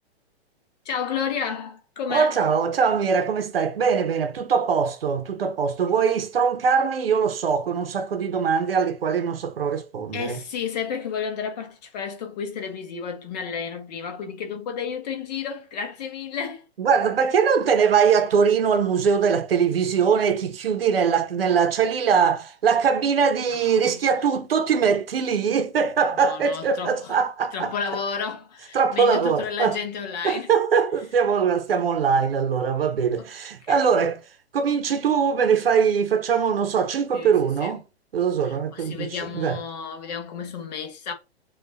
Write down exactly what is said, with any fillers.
Ciao Gloria, Oh, com'è? ciao, ciao Mira, come stai? Bene, bene, tutto a posto, tutto a posto. Vuoi stroncarmi? Io lo so, con un sacco di domande alle quali non saprò Eh rispondere. sì, sai perché voglio andare a partecipare a sto quiz televisivo e tu mi alleni prima, quindi chiedo un po' d'aiuto in giro, grazie mille. Guarda, perché non te ne vai a Torino al Museo della Televisione e ti chiudi nella, nella c'è lì la, la cabina di rischia tutto, ti metti lì. No, no, troppo, troppo lavoro. Troppo Meglio lavoro. tutorare la gente online. Stiamo, stiamo online allora, va bene. Ok, Allora, cominci tu, me ne fai, facciamo, non so, cinque sì, per sì, sì. uno? Cosa sono? Così Dai. vediamo, vediamo come sono messa.